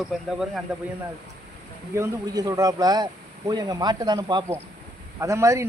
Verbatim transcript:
இப்போ இந்த பாருங்க அந்த பையன் தான் இங்கே வந்து பிடிக்க சொல்கிறாப்புல, போய் எங்கள் மாட்டை தானே பார்ப்போம். அதை மாதிரி